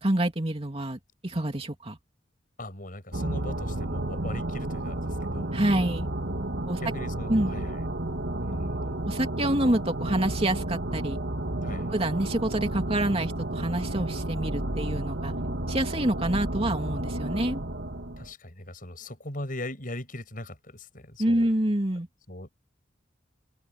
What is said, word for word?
考えてみるのはいかがでしょうか？あ、もうなんかその場としてもわ割り切るというのはあれですけど、はい。おさ逆にそのうん。はいはい。なるほど。お酒を飲むとこう話しやすかったり、はい。普段ね、仕事で関わらない人と話をしてみるっていうのがしやすいのかなとは思うんですよね。確かになんかその、そこまでやりやりきれてなかったですね。うそう、ーん。そう